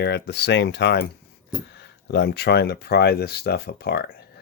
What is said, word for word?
here at the same time that I'm trying to pry this stuff apart.